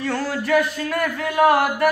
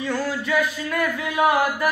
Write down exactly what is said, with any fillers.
यूं जश्न विलादत